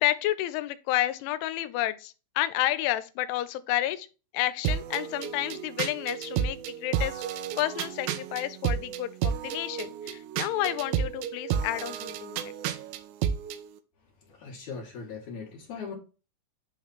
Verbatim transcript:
Patriotism requires not only words and ideas but also courage, action, and sometimes the willingness to make the greatest personal sacrifice for the good of the nation. Now, I want you to please add on something in it. Uh, sure, sure, definitely. So I would